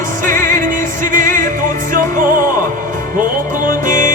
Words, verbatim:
Сильні світу цього поклоні.